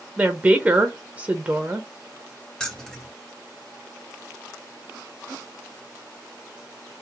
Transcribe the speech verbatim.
They're bigger, said Dora.